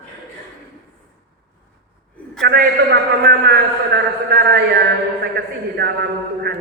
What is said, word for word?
Karena itu Bapak Mama, saudara-saudara yang saya kasihi dalam Tuhan